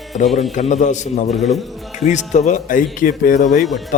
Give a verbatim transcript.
reverend Kannadasan அவர்களும் கிறிஸ்தவ ஐக்கிய பேரவை வட்டார